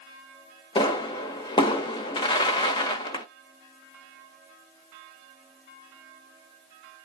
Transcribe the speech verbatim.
(no speech)